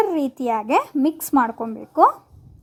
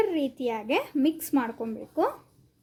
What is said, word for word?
ರೀತಿಯಾಗಿ ಮಿಕ್ಸ್ ಮಾಡ್ಕೊಬೇಕು.